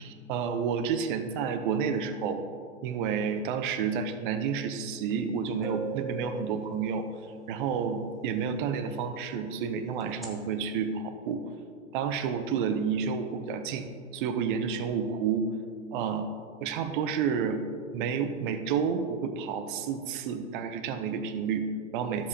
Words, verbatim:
呃，我之前在国内的时候，因为当时在南京实习，我就没有那边没有很多朋友，然后也没有锻炼的方式，所以每天晚上我会去跑步。当时我住的离玄武湖比较近，所以我会沿着玄武湖，呃，我差不多是每每周我会跑四次，大概是这样的一个频率，然后每次。